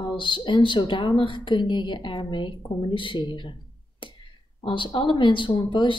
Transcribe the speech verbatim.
als, en zodanig kun je je ermee communiceren. Als alle mensen om een positieve